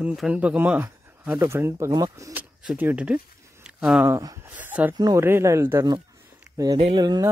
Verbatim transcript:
Front பக்கமாக auto front பக்கமாக சுற்றி விட்டுட்டு சட்டுன்னு ஒரே லைனில் தரணும். இடையிலன்னா